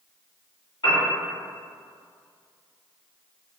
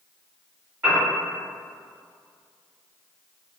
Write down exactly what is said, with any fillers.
(no speech)